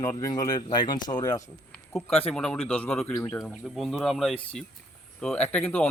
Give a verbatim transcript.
North বেঙ্গলের রায়গঞ্জ শহরে আসো, খুব কাছে, মোটামুটি দশ বারো কিলোমিটারের মধ্যে। বন্ধুরা আমরা এসেছি, তো একটা কিন্তু